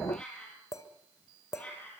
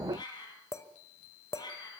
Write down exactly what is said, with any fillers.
(no speech)